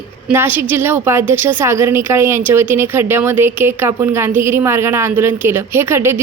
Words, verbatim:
नाशिक जिल्हा उपाध्यक्ष सागर निकाळे यांच्या वतीने खड्ड्यामध्ये केक कापून गांधीगिरी मार्गाने आंदोलन केलं। हे खड्डे